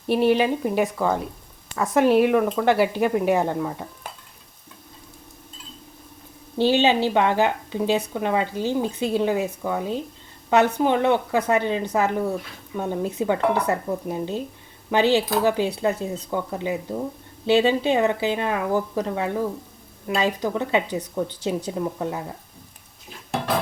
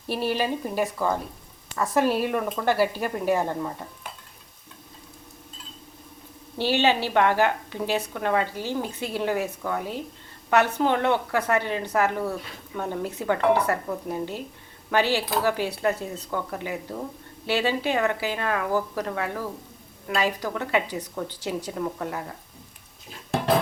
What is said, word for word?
ఈ నీళ్ళని పిండేసుకోవాలి. అస్సలు నీళ్ళు ఉండకుండా గట్టిగా పిండేయాలన్నమాట. నీళ్ళన్నీ బాగా పిండేసుకున్న వాటిని మిక్సీ గిన్నెలో వేసుకోవాలి. పల్స్ మోడ్లో ఒక్కసారి రెండు సార్లు మనం మిక్సీ పట్టుకుంటే సరిపోతుందండి. మరీ ఎక్కువగా పేస్ట్లా చేసుకోక్కర్లేదు. లేదంటే ఎవరికైనా ఓపుకునే వాళ్ళు నైఫ్తో కూడా కట్ చేసుకోవచ్చు చిన్న చిన్న ముక్కల్లాగా.